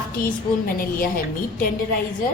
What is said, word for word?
tea spoon मैंने लिया है मीट टेंडराइज़र